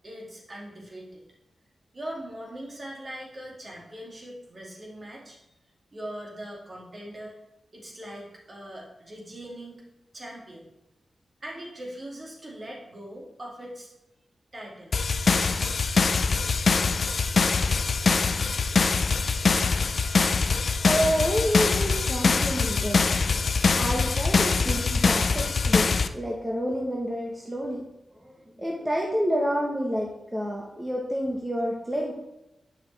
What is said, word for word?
It's undefeated. Your mornings are like a championship wrestling match. You're the contender. It's like a reigning champion. And it refuses to let go of its title. Like a rolling under it slowly. It tightened around me like uh, you think you're clay.